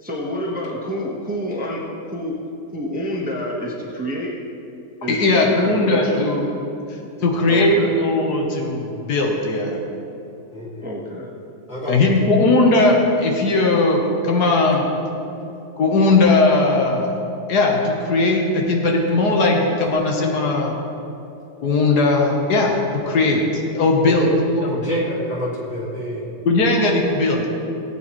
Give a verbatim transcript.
So what about ku ku ku kuunda is to create? Is yeah, kuunda to to create or to build. Yeah. Okay. And he kuunda if you come on kuunda yeah to create, but it's more like come on nasema kuunda yeah to create or build. Kujenga kama to build. Kujenga ni build.